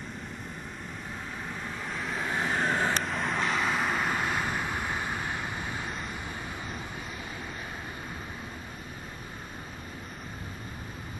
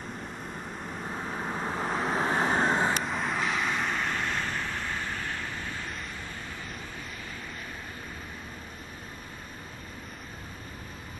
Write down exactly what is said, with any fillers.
(no speech)